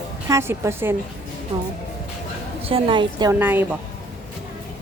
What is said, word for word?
ห้าสิบเปอร์เซ็นต์อ๋อเสื้อในเตียวในบอก